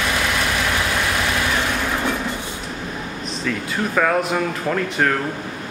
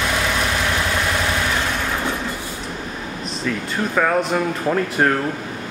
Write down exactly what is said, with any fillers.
It's the two thousand twenty-two